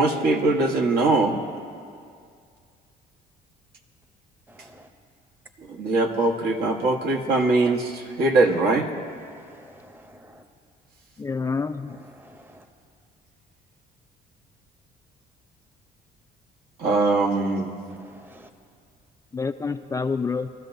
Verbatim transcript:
Most people doesn't know the Apocrypha. Apocrypha means hidden, right? Yeah. Um. Welcome, Sabu, bro.